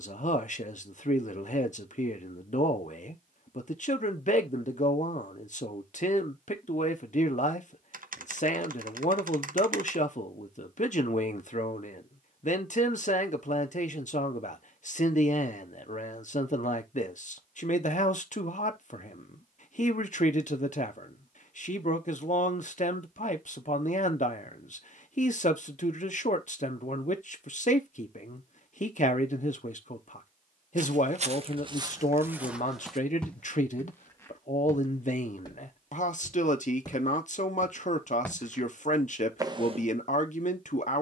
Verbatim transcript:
a hush as the three little heads appeared in the doorway, but the children begged them to go on, and so Tim picked away for dear life, and Sam did a wonderful double shuffle with the pigeon wing thrown in. Then Tim sang a plantation song about Cindy Ann that ran something like this. She made the house too hot for him. He retreated to the tavern. She broke his long-stemmed pipes upon the andirons. He substituted a short-stemmed one, which, for safekeeping, he carried in his waistcoat pocket. His wife alternately stormed, remonstrated, entreated, but all in vain. Hostility cannot so much hurt us as your friendship will be an argument to our